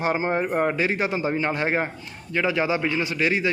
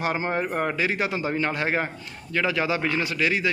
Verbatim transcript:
farm dairy ਦਾ ਧੰਦਾ ਵੀ ਨਾਲ ਹੈਗਾ, ਜਿਹੜਾ ਜ਼ਿਆਦਾ ਬਿਜ਼ਨਸ ਡੇਅਰੀ ਦਾ